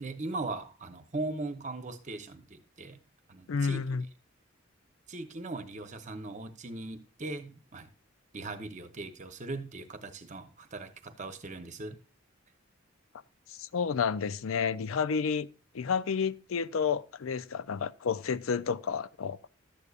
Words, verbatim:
で今はあの訪問看護ステーションって言って、あのうん地域でう地域の利用者さんのお家に行って、まあ、リハビリを提供するっていう形の働き方をしてるんです。そうなんですね。リハビリ、リハビリっていうと、あれですか、なんか骨折とかの